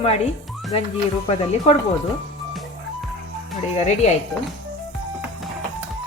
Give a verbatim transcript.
ಮಾಡಿ ಗಂಜಿ ರೂಪದಲ್ಲಿ ಕೊಡ್ಬೋದು. ನೋಡಿ, ಈಗ ರೆಡಿ ಆಯಿತು.